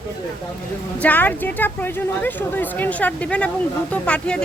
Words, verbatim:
যার যেটা প্রয়োজন হবে শুধু স্ক্রিনশট দিবেন এবং দ্রুত পাঠিয়ে